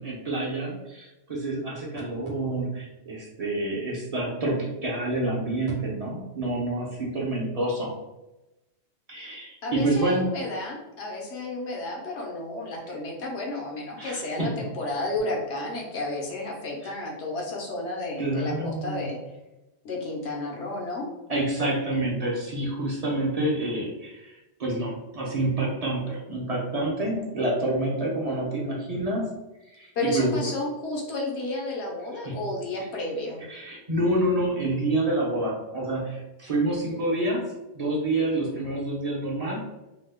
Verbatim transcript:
en playa, pues es hace calor, este, está tropical el ambiente, ¿no? No no así tormentoso. A Y pues veces hay bueno humedad, a veces hay humedad, pero no, las tormentas, bueno, a menos que sea la temporada de huracanes, que a veces afectan a toda esa zona de, de la costa Claro. de, de Quintana Roo, ¿no? Exactamente, sí, justamente, eh, pues no, así impactante, impactante, la tormenta como no te imaginas, Pero y eso pues pasó justo el día de la boda o días previos. no, no, no, el día de la boda, o sea, fuimos cinco días, dos días, los primeros dos días normal,